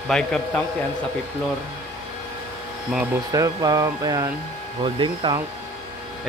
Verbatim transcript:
Bicarb tank yan sa fifth floor. Mga booster pump, ayan. Holding tank.